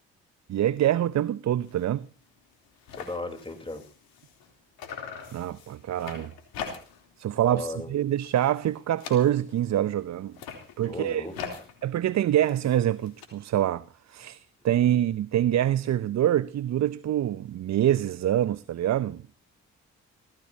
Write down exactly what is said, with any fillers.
E é guerra o tempo todo, tá ligado? Da hora, tem trampo. Ah, pra caralho. Se eu falar Da pra hora. você deixar, fico quatorze, quinze horas jogando. Ô, Porque. louco. É porque tem guerra, assim, um exemplo, tipo, sei lá. Tem, tem guerra em servidor que dura, tipo, meses, anos, tá ligado?